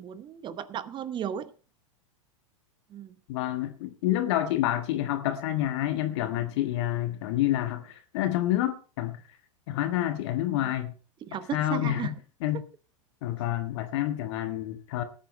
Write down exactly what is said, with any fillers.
muốn, kiểu, vận động hơn nhiều ấy. Ừm. Vâng, lúc đầu chị bảo chị học tập xa nhà ấy, em tưởng là chị, à, kiểu như là, học vẫn ở trong nước, chẳng hóa ra là chị ở nước ngoài. Chị học rất Sao xa. em ờ, vâng, bảo sao em tưởng là thời